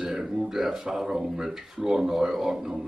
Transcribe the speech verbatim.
Sehr gute Erfahrung mit Flurneuordnung.